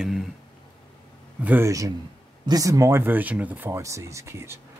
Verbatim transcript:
version. This is my version of the five C's kit.